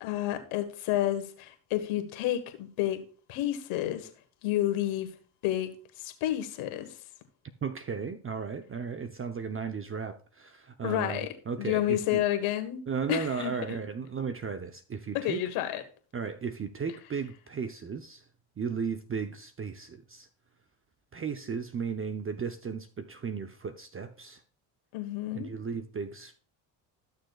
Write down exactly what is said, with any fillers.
Uh, it says, if you take big paces, you leave big spaces. Okay, all right, all right. It sounds like a nineties rap. Uh, Right. Do you want okay, me to if say you, that again? uh, no, no, all right, all right. Let me try this. If you Okay, you take, try it. all right, if you take big paces, you leave big spaces. Paces meaning the distance between your footsteps, and Mm-hmm. you leave big